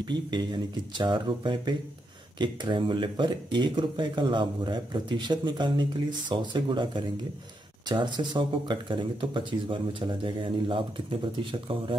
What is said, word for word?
P पे यानी कि चार रुपए पे के क्रय मूल्य पर एक रुपए का लाभ हो रहा है। प्रतिशत निकालने के लिए सौ से गुणा करेंगे, चार से सौ को कट करेंगे तो पच्चीस बार में चला जाएगा, यानी लाभ कितने प्रतिशत का हो रहा है।